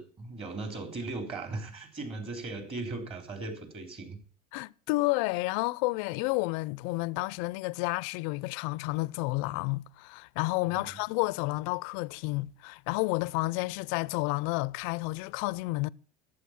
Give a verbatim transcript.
有那种第六感，进门之前有第六感，发现不对劲。对，然后后面因为我们我们当时的那个家是有一个长长的走廊，然后我们要穿嗯过走廊到客厅，然后我的房间是在走廊的开头，就是靠近门的。